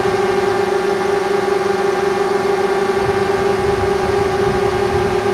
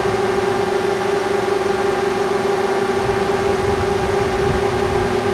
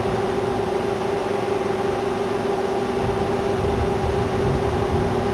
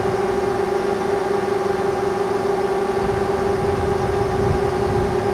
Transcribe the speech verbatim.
(no speech)